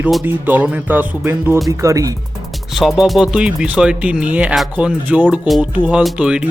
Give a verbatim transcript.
বিরোধী দলনেতা শুভেন্দু অধিকারী। স্বভাবতই বিষয়টি নিয়ে এখন জোর কৌতূহল তৈরি